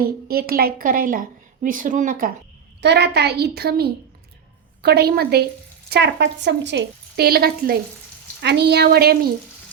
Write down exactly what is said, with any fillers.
एक लाईक करायला विसरू नका। तर आता इथं मी कढईमध्ये चार पाच चमचे तेल घातलंय आणि या वड्या मी